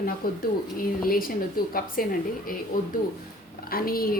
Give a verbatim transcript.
నాకొద్దు, ఈ రిలేషన్ వద్దు, కప్సేనండి వద్దు అని